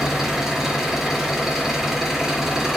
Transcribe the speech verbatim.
(no speech)